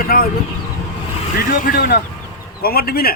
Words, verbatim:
video video না কমার দিবি না